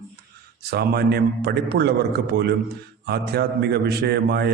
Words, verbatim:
സാമാന്യം പഠിപ്പുള്ളവർക്ക് പോലും ആധ്യാത്മിക വിഷയമായ